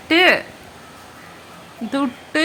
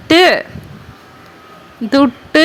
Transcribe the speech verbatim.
ட்டு துட்டு